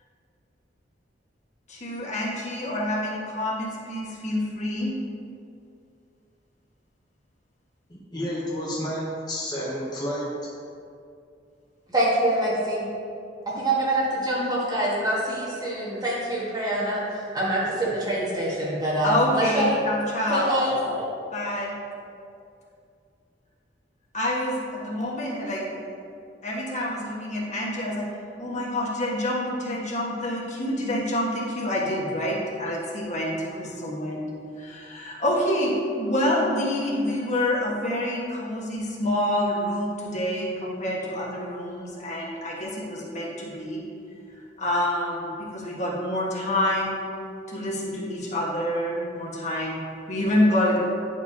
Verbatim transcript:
To Angie or have any comments, please feel free. Yeah, it was nice and flight. Thank you, Alexi. I think I'm gonna have to jump off, guys, and I'll see you soon. Thank you, Priyana. I'm at the train station, but um, Okay, ciao, ciao. Bye. I was at the moment, like every time I was looking at Angie, I was like, oh my gosh, did I jump? Did I jump the queue? Did I jump the queue? I did, right? Alexi went, Crystal went. Okay, well, we we were a very cozy, small room today compared to other rooms, and I guess it was meant to be um, because we got more time to listen to each other, more time. We even got